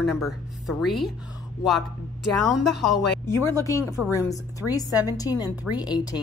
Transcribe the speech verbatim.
Number three, walk down the hallway. You are looking for rooms three seventeen and three eighteen.